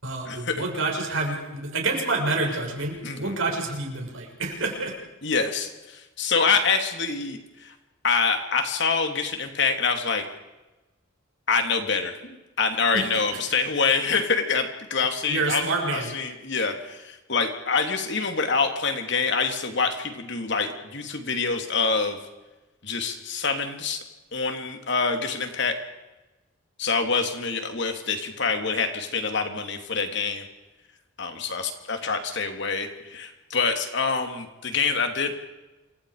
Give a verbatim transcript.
Um, what gachas have you, against my better judgment, mm-hmm. what gachas have you been playing? Yes. So I actually, I I saw Genshin Impact and I was like, I know better. I already know I'm staying away because I've seen. You're a smart man. Seen, yeah. Like I used to, even without playing the game, I used to watch people do like YouTube videos of just summons on uh, Genshin Impact. So I was familiar with that. You probably would have to spend a lot of money for that game. Um, so I, I tried to stay away. But um, the games I did